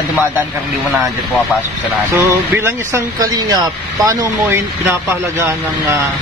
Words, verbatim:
Dumadaan ka rin one hundred pumapasok sa radyo. So, bilang isang kalingap, paano mo pinapahalagaan ng uh,